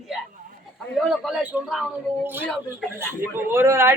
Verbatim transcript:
அவன் எவ்வளவு கொலை சொல்றான் அவனுக்கு உயிரை விட்டு. இப்போ ஒரு ஒரு